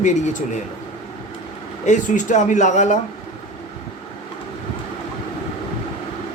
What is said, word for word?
বেরিয়ে চলে এলো। এই সুইচটা আমি লাগালাম,